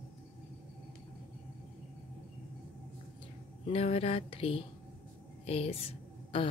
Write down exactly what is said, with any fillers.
Navaratri is